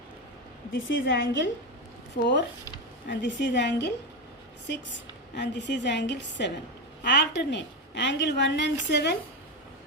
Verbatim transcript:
This is angle four and this is angle six and this is angle seven. Alternate. Angle one and seven